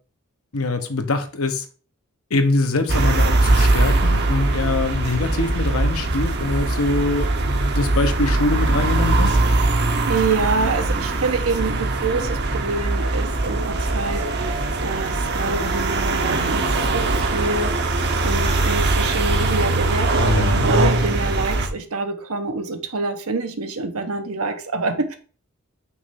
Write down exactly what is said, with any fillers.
ja, dazu bedacht ist, eben diese Selbstannahme auch zu stärken und eher negativ mit reinspielt, wenn du jetzt so das Beispiel Schule mit reingenommen hast? Ja, also ich finde eben 'n großes Problem ist in unserer Zeit, dass, ähm, so viel, ähm, in Social Media geliked wird. Und je mehr Likes ich da bekomme, umso toller finde ich mich. Und wenn dann die Likes aber